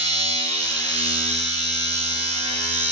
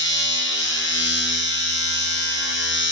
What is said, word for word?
(no speech)